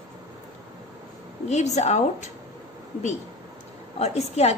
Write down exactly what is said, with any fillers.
gives out B और इसके आगे